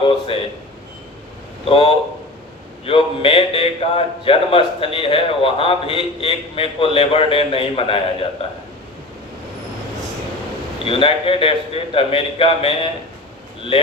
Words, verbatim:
से तो जो मई डे का जन्माष्टमी है वहाँ भी एक मई को लेबर डे नहीं मनाया जाता है। यूनाइटेड स्टेट अमेरिका में